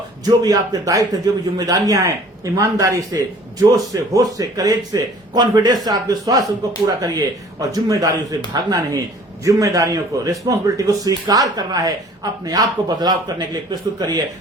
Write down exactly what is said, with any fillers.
जो भी आपके दायित्व, जो भी जिम्मेदारियां हैं, ईमानदारी से, जोश से, होश से, करेज से, कॉन्फिडेंस से, आत्मविश्वास उनको पूरा करिए और जिम्मेदारियों से भागना नहीं, जिम्मेदारियों को, रिस्पॉन्सिबिलिटी को स्वीकार करना है, अपने आप को बदलाव करने के लिए प्रस्तुत करिए।